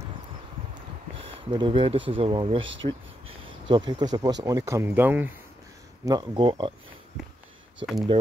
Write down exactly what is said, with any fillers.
By the way, this is around West Street. So people are supposed to only come down, not go up. So and there